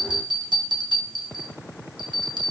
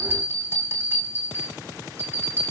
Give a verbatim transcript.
(no speech)